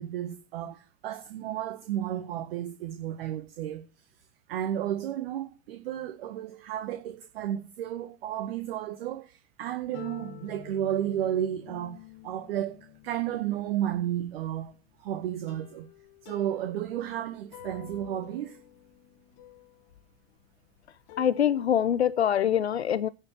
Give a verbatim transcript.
this uh, a small small hobbies is what I would say. And also, you know, people uh, will have the expensive hobbies also, and you know, like really really uh, uh like kind of no money uh hobbies also. So uh, do you have any expensive hobbies? I think home decor, you know, it